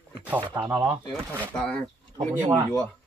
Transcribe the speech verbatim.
ถอดตาเนาะเออถอดตาเขาไม่เยี่ยมอยู่อ่ะ